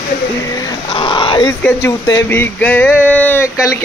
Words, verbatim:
इसके जूते भीग गए कल के